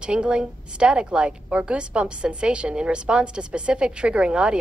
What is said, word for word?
tingling, static-like, or goosebump sensation in response to specific triggering audio